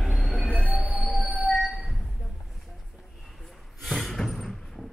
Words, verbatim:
(no speech)